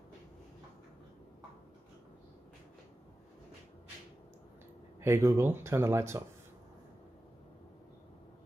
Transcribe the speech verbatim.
Hey Google, turn the lights off.